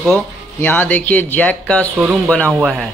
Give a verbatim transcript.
तो यहाँ देखिए जैक का शोरूम बना हुआ है।